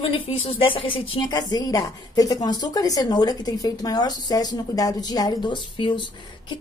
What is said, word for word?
benefícios dessa receitinha caseira, feita com açúcar e cenoura, que tem feito maior sucesso no cuidado diário dos fios. Que